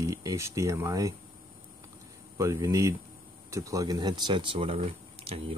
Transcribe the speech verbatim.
the H D M I, but if you need to plug in headsets or whatever and you